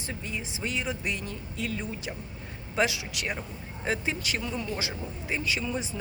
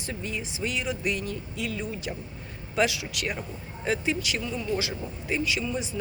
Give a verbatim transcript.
собі, своїй родині і людям, в першу чергу, тим, чим ми можемо, тим, чим ми знаємо.